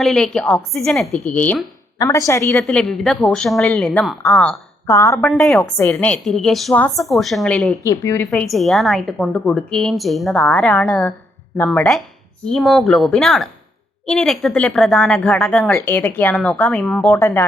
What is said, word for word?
ിലേക്ക് oxygen എത്തിക്കുകയും നമ്മുടെ ശരീരത്തിലെ വിവിധ കോശങ്ങളിൽ നിന്നും ആ കാർബൺ ഡൈ ഓക്സൈഡിനെ തിരികെ ശ്വാസകോശങ്ങളിലേക്ക് പ്യൂരിഫൈ ചെയ്യാനായിട്ട് കൊണ്ടു കൊടുക്കുകയും ചെയ്യുന്നത് ആരാണ്? നമ്മുടെ ഹീമോഗ്ലോബിൻ ആണ്. ഇനി രക്തത്തിലെ പ്രധാന ഘടകങ്ങൾ ഏതൊക്കെയാണെന്ന് നോക്കാം. ഇമ്പോർട്ടൻ്റ് ആണ്.